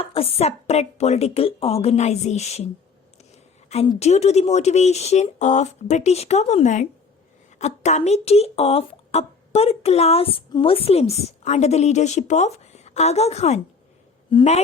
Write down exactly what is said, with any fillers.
a separate political organization. And due to the motivation of British government, a committee of upper class Muslims under the leadership of Aga Khan met